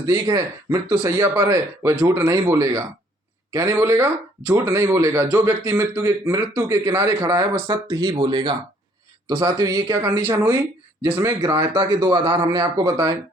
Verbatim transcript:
नजदीक है, मृत्यु सैया पर है, वह झूठ नहीं बोलेगा। क्या नहीं बोलेगा? झूठ नहीं बोलेगा। जो व्यक्ति मृत्यु के मृत्यु के किनारे खड़ा है वह सत्य ही बोलेगा। तो साथियों, ये क्या कंडीशन हुई जिसमें ग्राह्यता के दो आधार हमने आपको बताए।